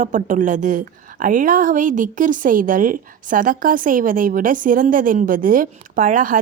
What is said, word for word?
கூறப்பட்டுள்ளது. அல்லாஹ்வை திக்ர் செய்தல் சதக்கா செய்வதை விட சிறந்ததென்பது பல